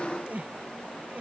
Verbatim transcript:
(no speech)